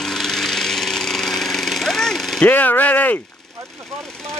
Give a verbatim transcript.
Ready? Yeah, ready.